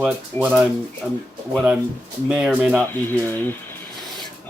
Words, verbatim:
what what I'm, I'm what I may or may not be hearing.